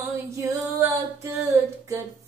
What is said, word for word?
You are good, good